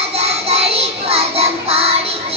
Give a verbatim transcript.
പദം പാടി